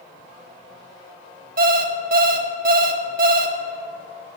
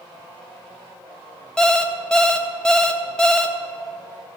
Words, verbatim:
(no speech)